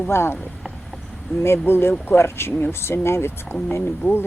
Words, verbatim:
Ми були в Корчині, в Синевицьку ми не були.